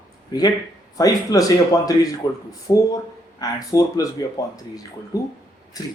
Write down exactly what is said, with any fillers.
We get five plus a upon three is equal to four and four plus b upon three is equal to three.